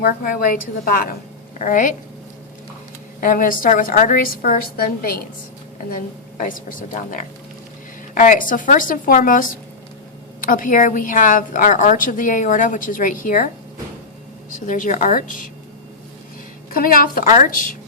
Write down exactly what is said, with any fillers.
work my way to the bottom, alright? And I'm going to start with arteries first, then veins, and then vice versa down there. Alright, so first and foremost, up here we have our arch of the aorta, which is right here. So there's your arch. Coming off the arch,